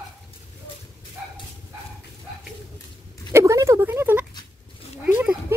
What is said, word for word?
Eh bukan itu, bukan itu nak. Bukan itu.